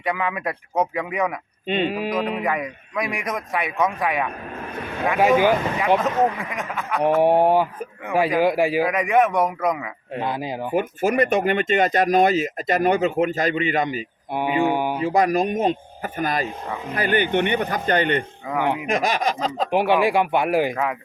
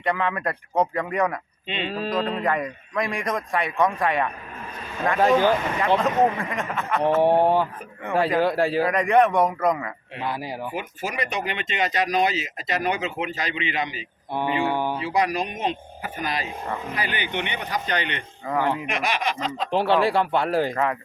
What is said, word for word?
จะมาเป็นแต่กบอย่างเดียวน่ะตัวตัวใหญ่ไม่มีถ้าใส่ของใส่อ่ะได้เยอะยัดอุ้มอ๋อได้เยอะได้เยอะได้เยอะวงตรงน่ะมาแน่หรอฝนฝนไม่ตกเนี่ยมาเจออาจารย์น้อยอีกอาจารย์น้อยเป็นคนใช้บุรีรัมย์อีกอยู่อยู่บ้านน้องม่วงพัฒนาอีกให้เลขตัวนี้ประทับใจเลยตรงกับเลขความฝันเลย